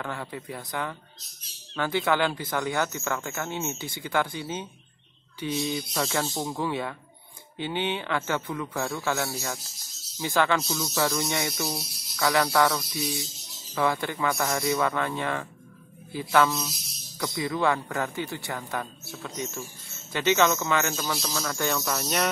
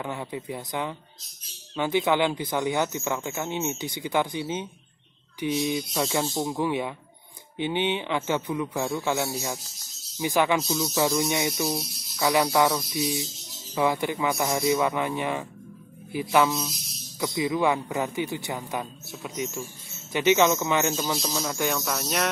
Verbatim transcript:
karena H P biasa. Nanti kalian bisa lihat dipraktekkan ini di sekitar sini di bagian punggung ya. Ini ada bulu baru, kalian lihat. Misalkan bulu barunya itu kalian taruh di bawah terik matahari warnanya hitam kebiruan, berarti itu jantan, seperti itu. Jadi kalau kemarin teman-teman ada yang tanya